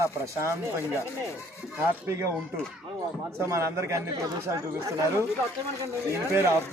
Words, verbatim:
ప్రశాంతంగా హ్యాపీగా ఉంటూ సో మనందరికీ అన్ని ప్రదేశాలు చూపిస్తున్నారు. ఈయన పేరు